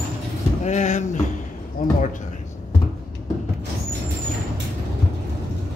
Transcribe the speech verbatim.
And one more time.